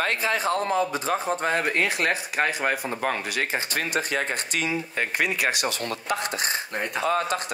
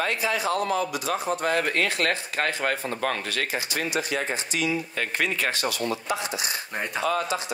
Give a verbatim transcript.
Wij krijgen allemaal het bedrag wat wij hebben ingelegd, krijgen wij van de bank. Dus ik krijg twintig, jij krijgt tien en Quinny krijgt zelfs honderdtachtig. Nee, tachtig. Ah, tachtig.